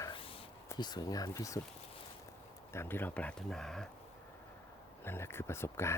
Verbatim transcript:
ที่สวยงามที่สุดตามที่เราปรารถนานั่นแหละคือประสบการณ์